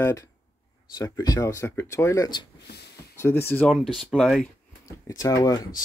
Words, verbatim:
bed, separate shower, separate toilet. So this is on display. It's our